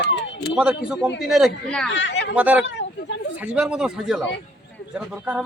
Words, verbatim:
তোমাদের কিছু কমতি নাই রাখি তোমাদের সাজিবার মতো সাজিয়ে লাও যেটা দরকার